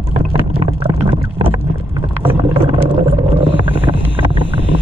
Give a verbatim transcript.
(no speech)